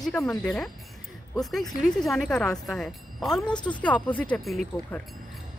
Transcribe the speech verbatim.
जी का मंदिर है, उसका एक सीढ़ी से जाने का रास्ता है, ऑलमोस्ट उसके ऑपोजिट है पीली पोखर।